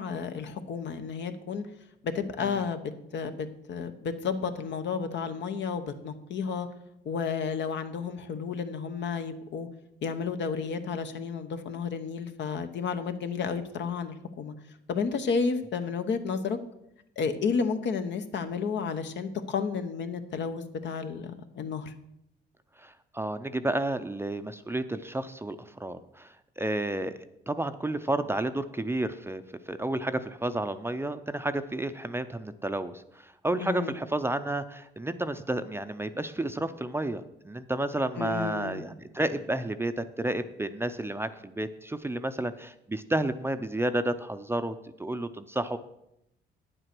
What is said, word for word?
الحكومة إن هي تكون بتبقى بت بت بتضبّط الموضوع بتاع المَيّة وبتنقّيها، ولو عندهم حلول إن هم يبقوا بيعملوا دوريات علشان ينضّفوا نهر النيل، فدي معلومات جميلة أوي بصراحة عن الحكومة. طَب أنت شايف من وجهة نظرك آآ إيه اللي ممكن الناس تعمله علشان تقنّن من التلوث بتاع ال النهر؟ آه، نيجي بقى لمسؤولية الشخص والأفراد. آآ، طبعًا كل فرد عليه دور كبير في في في أول حاجة في الحفاظ على المَيّة، تاني حاجة في إيه، حمايتها من التلوث. أول حاجة في اهم، الحفاظ عنها إن أنت ما تست يعني ما يبقاش في إسراف في المَيّة، إن أنت مثلًا ما إمم، يعني تراقب أهل بيتك، تراقب الناس اللي معاك في البيت، تشوف اللي مثلًا بيستهلك مَيّة بزيادة ده تحذّره، ت تقول له، تنصحه.